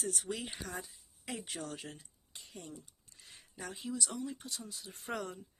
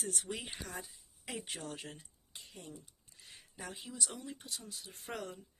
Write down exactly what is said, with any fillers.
Since we had a Georgian king. Now he was only put onto the throne